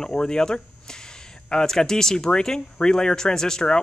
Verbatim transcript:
or the other. Uh, it's got D C braking, relayer transistor out.